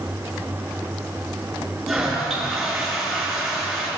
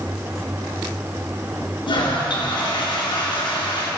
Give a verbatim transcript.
(no speech)